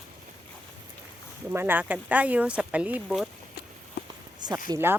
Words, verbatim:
Lumalakad tayo sa palibot sa Pilapil.